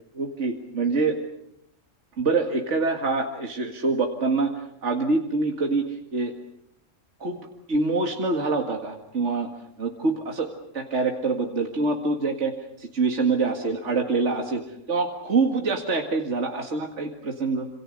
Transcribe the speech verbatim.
Okay. म्हणजे बरं एखादा हा शो बघताना अगदी तुम्ही कधी ए, खूप इमोशनल झाला होता का? किंवा अ, खूप असं त्या कॅरेक्टरबद्दल किंवा तो ज्या काही सिच्युएशनमध्ये असेल, अडकलेला असेल, तेव्हा खूप जास्त अटॅच झाला असला काही प्रसंग?